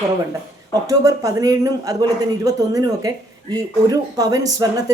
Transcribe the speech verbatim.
കുറവുണ്ട്. ഒക്ടോബർ പതിനേഴിനും അതുപോലെ തന്നെ ഇരുപത്തൊന്നിനും ഒക്കെ ഈ ഒരു പവൻ സ്വർണ്ണത്തിന്